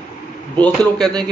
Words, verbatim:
बहुत से लोग कहते हैं कि